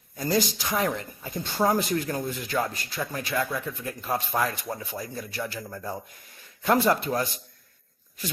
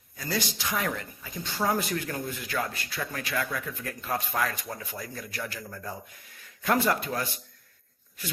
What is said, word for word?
And this tyrant, I can promise you he's going to lose his job. You should check my track record for getting cops fired. It's wonderful. I even got a judge under my belt. Comes up to us.